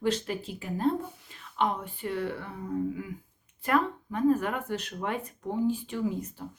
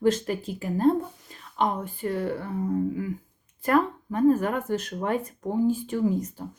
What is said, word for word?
вишите тільки небо, а ось ця в мене зараз вишивається повністю місто.